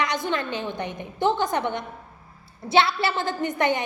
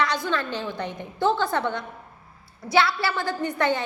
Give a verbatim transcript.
अजून अन्याय होता इथे, तो कसा बघा, जे आपल्या मदतनीस ताई आहेत